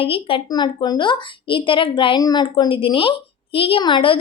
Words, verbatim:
ಹಾಗೆ ಕಟ್ ಮಾಡಿಕೊಂಡು ಈ ತರ ಗ್ರೈಂಡ್ ಮಾಡ್ಕೊಂಡಿದ್ದೀನಿ. ಹೀಗೆ ಮಾಡೋದು